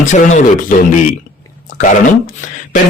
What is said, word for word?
సంచలనంలో పెడుతోంది. కారణం, పెద్ద